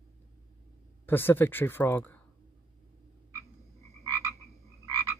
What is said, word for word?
Pacific tree frog.